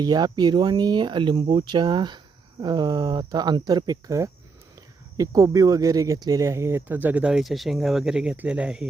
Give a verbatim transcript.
या पेरू आणि लिंबूच्या आता आंतरपीक ही कोबी वगैरे घेतलेले आहेत, जगदाळीच्या शेंगा वगैरे घेतलेल्या आहेत.